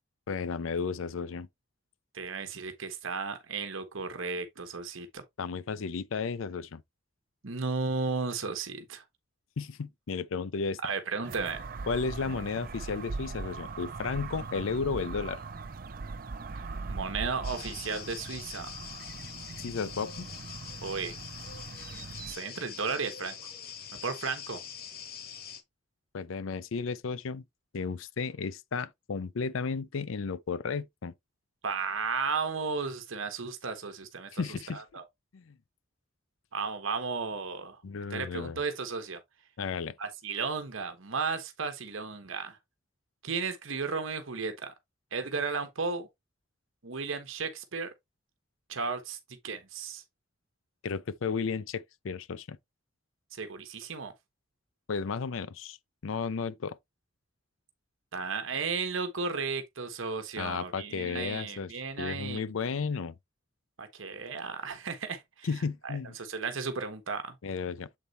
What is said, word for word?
Pues la medusa, socio. Te iba a decirle que está en lo correcto, Sosito. Está muy facilita esa, socio. No, Sosito. Ni le pregunto yo A esta. ver, pregúnteme. ¿Cuál es la moneda oficial de Suiza, socio? ¿El franco, el euro o el dólar? Moneda oficial de Suiza. ¿Sí sabes, papu? Uy, estoy entre el dólar y el franco. Me por franco. Pues déjeme decirle, socio, que usted está completamente en lo correcto. Vamos, usted me asusta, socio, usted me está asustando. Vamos, vamos. No, Te le pregunto no. esto, socio. Hágale. Facilonga, más facilonga. ¿Quién escribió Romeo y Julieta? ¿Edgar Allan Poe, William Shakespeare, Charles Dickens? Creo que fue William Shakespeare, socio. Segurísimo. Pues más o menos. No, no del todo. Está en lo correcto, socio. Ah, para que Bien veas, ahí, socio. bien Es muy ahí. bueno. Para que vea. A ver, socio, lance su pregunta. Mire, socio.